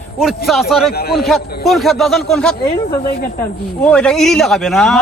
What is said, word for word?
ওর চাচারে কোন খেত কোন খেত বাজান কোন খেত এই ও এটা ইরি লাগাবে না